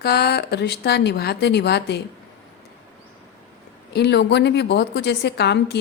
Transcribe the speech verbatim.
का रिश्ता निभाते निभाते इन लोगों ने भी बहुत कुछ ऐसे काम किए